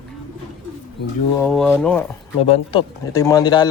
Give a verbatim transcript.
Medyo uh, ano nga, nabantot. Ito yung mga nilala